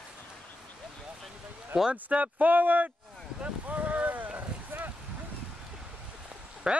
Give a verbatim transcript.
One step forward. Step forward.